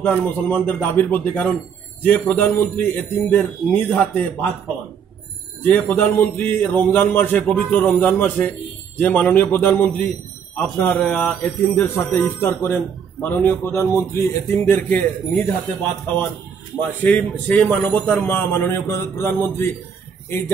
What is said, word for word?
প্রধান মুসলমানদের দাবির মধ্যে, কারণ যে প্রধানমন্ত্রী এতিমদের নিজ হাতে ভাত খাওয়ান, যে প্রধানমন্ত্রী রমজান মাসে, পবিত্র রমজান মাসে যে মাননীয় প্রধানমন্ত্রী আপনার এতিমদের সাথে ইফতার করেন, মাননীয় প্রধানমন্ত্রী এতিমদেরকে নিজ হাতে ভাত খাওয়ান, সেই সেই মানবতার মা মাননীয় প্রধানমন্ত্রী এই